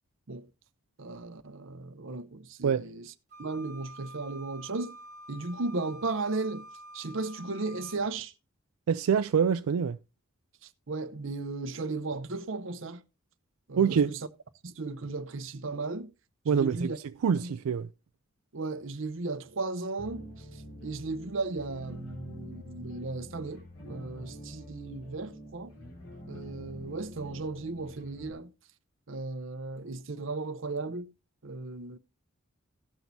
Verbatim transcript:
Bon, euh, voilà, quoi. Ouais. C'est c'est pas mal, mais bon, je préfère aller voir autre chose. Et du coup, bah, en parallèle, je sais pas si tu connais S C H. S C H, ouais, ouais, je connais, ouais. Ouais, mais euh, je suis allé voir deux fois en concert euh, parce que Ok. c'est un artiste que j'apprécie pas mal. Ouais, Je non, l'ai mais vu il y c'est a, c'est cool ce qu'il fait, ouais. ouais, je l'ai vu il y a trois ans et je l'ai vu là il y a, hum, là, cette année, euh, cet hiver, je crois. Euh, ouais, c'était en janvier ou en février là. Euh, et c'était vraiment incroyable. Euh,